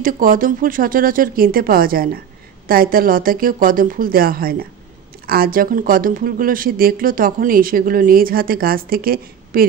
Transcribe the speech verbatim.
কিন্তু কদম ফুল সচরাচর কিনতে পাওয়া যায় না, তাই তার লতাকেও কদম ফুল দেওয়া হয় না। আজ যখন কদম ফুলগুলো সে দেখলো তখনই সেগুলো নিজ হাতে গাছ থেকে পেরে